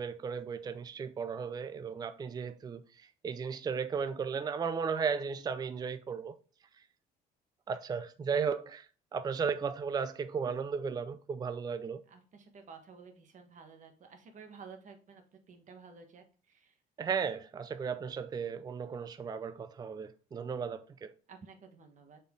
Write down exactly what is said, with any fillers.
বের করে বইটা নিশ্চয়ই পড়া হবে এবং আপনি যেহেতু এই জিনিসটা রেকমেন্ড করলেন, আমার মনে হয় এই জিনিসটা আমি এনজয় করব। আচ্ছা, যাই হোক আপনার সাথে কথা বলে আজকে খুব আনন্দ পেলাম। খুব ভালো লাগলো। আপনার সাথে কথা বলে ভীষণ ভালো লাগলো। আশা করি ভালো থাকবেন। আপনার দিনটা ভালো যাক। হ্যাঁ, আশা করি আপনার সাথে অন্য কোনো সময় আবার কথা হবে। ধন্যবাদ আপনাকে। আপনাকেও ধন্যবাদ।